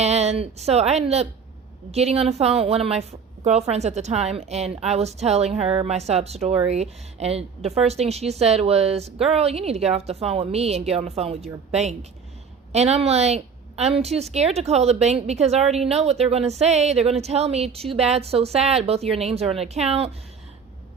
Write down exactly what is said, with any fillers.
And so I ended up getting on the phone with one of my f- girlfriends at the time, and I was telling her my sob story, and the first thing she said was, girl, you need to get off the phone with me and get on the phone with your bank. And I'm like, I'm too scared to call the bank because I already know what they're going to say. They're going to tell me, too bad, so sad, both of your names are on an account.